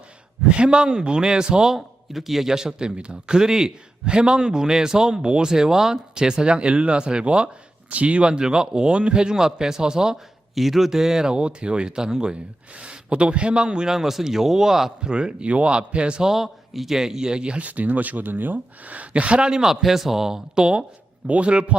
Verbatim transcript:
회막문에서 이렇게 이야기가 시작됩니다. 그들이 회막문에서 모세와 제사장 엘르아살과 지휘관들과 온 회중 앞에 서서 이르되라고 되어 있다는 거예요. 보통 회막문이라는 것은 여호와 앞을 여호와 앞에서 이게 이야기할 수도 있는 것이거든요. 하나님 앞에서 또 모세를 포함